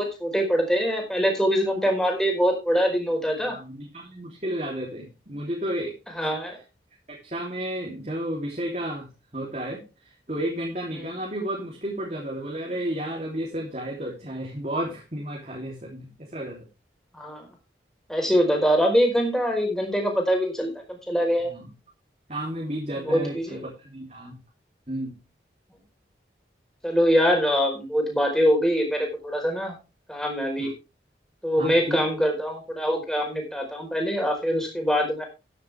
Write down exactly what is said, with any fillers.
बहुत छोटे पड़ते हैं, पहले चौबीस घंटे हमारे लिए बहुत बड़ा दिन होता था। हाँ, निकालने मुश्किल हो जाते थे। मुझे तो ए हाँ। कक्षा में जो विषय का होता है, तो एक घंटा हुँ। निकालना भी बहुत मुश्किल पड़ जाता था। बोले, "अरे यार! अब ये सर जाए तो अच्छा है, बहुत दिमाग खा लिया सर ने।" ऐसा हो जाता था। हाँ, ऐसे ही होता था और अब एक घंटा एक घंटे का पता भी नहीं चलता कब चला गया है। हाँ, काम में बीत जाता बहुत है, बिज़ी तो पता नहीं कहाँ। हुँ। चलो यार अ, बहुत बातें हो गई, मेरे को थोड़ा-सा ना काम है अभी, हाँ, तो हाँ, मैं एक ठीक। काम करता हूँ, थोड़ा वो काम निपटाता हूँ पहले अ, फिर उसके बाद मैं